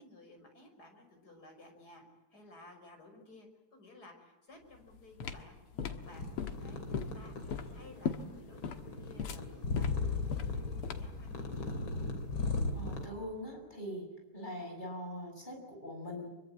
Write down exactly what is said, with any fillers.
cái người mà ép bạn đó thường thường là gà nhà hay là gà đội bên kia, có nghĩa là sếp trong công ty của bạn, của bạn phải người ta hay là người đối tác bên kia là bạn Ờ, thường á, thì là do sếp của mình